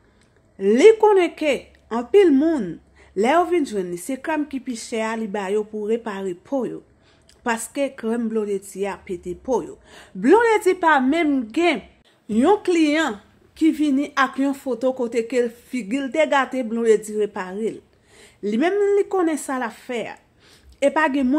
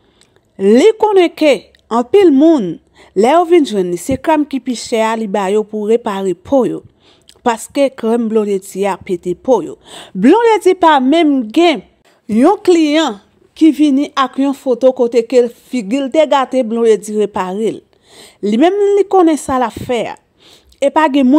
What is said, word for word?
Li connaît que en pile monde, les ou vinn joindre c'est crème qui pi cher li ba yo pour réparer po yo. Parce que crème blondetti a pété po yo. Blondetti pas même gain yon client qui vini ak yon photo côté que figure te gâté blondetti réparer. Li même li connaît ça l'affaire. Et pas gen